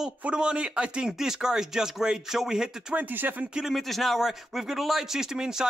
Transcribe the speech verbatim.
For the money, I think this car is just great. So we hit the twenty-seven kilometers an hour. We've got a light system inside.